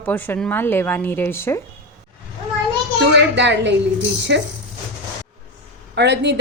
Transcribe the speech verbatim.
પોર્શનમાં લેવાની રહેશે. તુવેર દાળ લઈ લીધી છે. અડદની